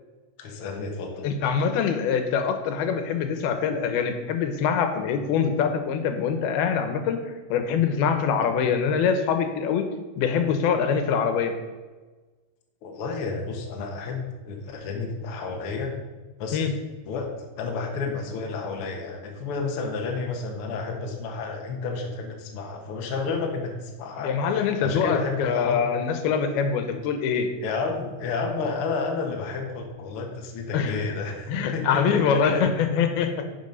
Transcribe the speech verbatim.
اسألني اتفضل. انت عامة، انت اكتر حاجة بتحب تسمع فيها الاغاني، بتحب تسمعها في الهيدفونز بتاعتك وانت وانت قاعد عامة، ولا بتحب تسمعها في العربية؟ ان انا ليا اصحابي كتير قوي بيحبوا يسمعوا الاغاني في العربية. والله يعني بص، انا احب الاغاني تبقى حواليا، بس امم. في وقت انا بحترم اذواق اللي حواليا. يعني في مثلا اغاني مثلا انا احب اسمعها انت مش هتحب تسمعها، فمش هرغمك انك يا تسمعها. معلم، انت عشان كده ذوقك احب اقعد. آه، الناس كلها بتحبه، انت بتقول ايه؟ يا عم يا عم، انا انا اللي بحبك والله، تسميتك ليا ده. حبيبي والله.